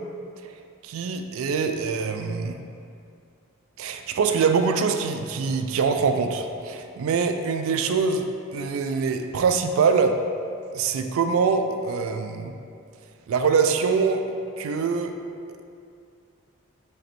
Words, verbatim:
qui est... euh, je pense qu'il y a beaucoup de choses qui, qui- qui rentrent en compte. Mais une des choses les principales, c'est comment euh, la relation que